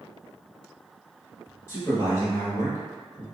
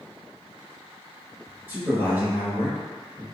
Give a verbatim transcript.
supervising our work.